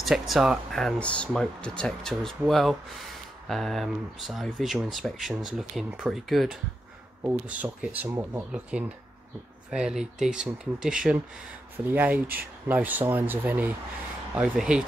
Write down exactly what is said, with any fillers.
detector and smoke detector as well. Um, so visual inspection's looking pretty good. All the sockets and whatnot looking fairly decent condition for the age. No signs of any overheating